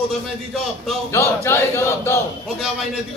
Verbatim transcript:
Dove mi di giotto? Giotto, giotto. Poche vai ne di